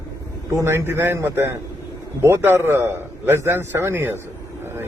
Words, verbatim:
two ninety nine ಮತ್ತೆ both are less than seven years